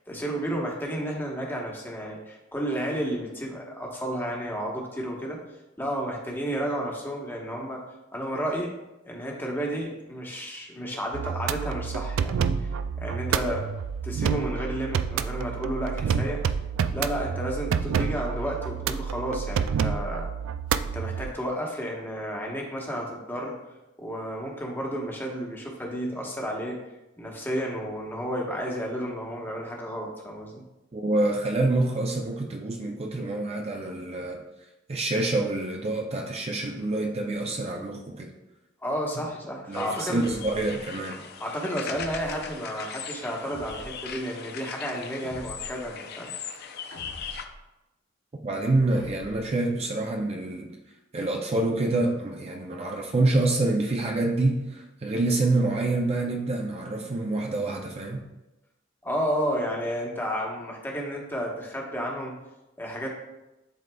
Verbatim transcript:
تأثيره كبير ومحتاجين إن إحنا نراجع نفسنا يعني، كل الأهالي اللي بتسيب أطفالها يعني يقعدوا كتير وكده، لأ هُم محتاجين يراجعوا نفسهم، لإن هُم أنا من رأيي إن هي التربية دي مش مش عادتها عادتها مش صح يعني، إن أنت تسيبه من غير limit من غير ما تقول له لأ كفاية، لا، لأ أنت لازم ت تيجي عند وقت وتقول له خلاص يعني أنت أنت محتاج توقّف، لإن عينيك مثلًا هتتضر، وممكن برضه المشاهد اللي بيشوفها دي تأثّر عليه نفسيًا، وإن هو يبقى عايز يقلدهم لو هُم بيعملوا حاجة غلط، فاهم قصدي؟ وخلايا المخ أصلا ممكن تبوظ من كتر ما هو قاعد على ال- الشاشة، والإضاءة بتاعت الشاشة البلو لايت ده بيأثر على المخ وكده. آه صح، صح. لو في سن أعتقد صغير كمان. أعتقد لو سألنا أي حد ما حدش هيعترض على الحتّة دي، لإن دي حاجة علمية يعني مؤكدة فاهم؟ وبعدين يعني أنا شايف بصراحة إن ال- الأطفال وكده يعني ما نعرفهمش أصلا إن في الحاجات دي غير لسن معين، بقى نبدأ نعرفهم واحدة واحدة، فاهم؟ آه، آه. يعني أنت ع محتاج إن أنت تخبّي عنهم آآ حاجات